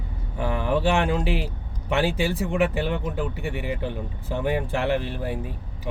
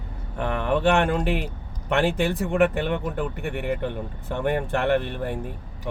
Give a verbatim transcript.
అవగాహన ఉండి పని తెలిసి కూడా తెలియకుండా ఉట్టిగా తిరిగేటోళ్ళు ఉంటారు. సమయం చాలా విలువైంది.